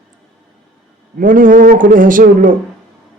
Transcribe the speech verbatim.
মণি হো হো করে হেসে উঠল।